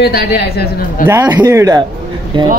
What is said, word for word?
Jangan ini udah.